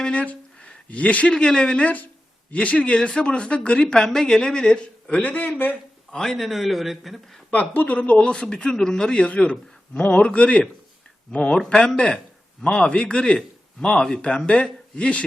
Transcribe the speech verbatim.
gelebilir. Yeşil gelebilir. Yeşil gelirse burası da gri pembe gelebilir. Öyle değil mi? Aynen öyle öğretmenim. Bak bu durumda olası bütün durumları yazıyorum. Mor gri, mor pembe, mavi gri, mavi pembe, yeşil.